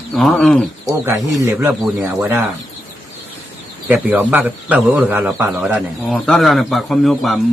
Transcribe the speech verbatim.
哦嗯，我感觉来不了半年，我da，在表爸个爸我那个老爸老大呢。哦，当然了，爸看没有爸。